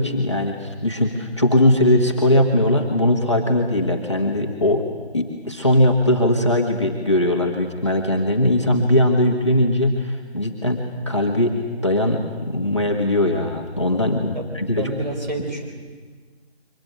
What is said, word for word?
Yani düşün, çok uzun süredir spor yapmıyorlar. Bunun farkında değiller. Kendi o son yaptığı halı saha gibi görüyorlar büyük ihtimalle kendilerini. İnsan bir anda yüklenince cidden kalbi dayanmayabiliyor ya. Ondan Ya belki de ben çok biraz şey düşün.